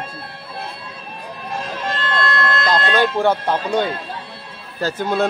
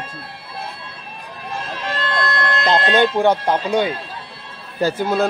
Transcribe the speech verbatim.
तापलोय पुरा तापलोय त्याची मुलं